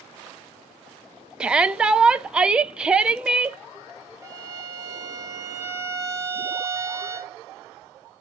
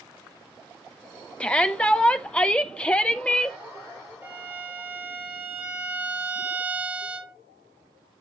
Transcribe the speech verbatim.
Ten dollars? Are you kidding me?